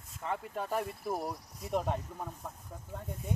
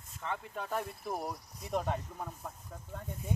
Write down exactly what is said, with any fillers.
Coffee తోట with tea తోట. ఇప్పుడు మనం ప్రస్తుతానికి అయితే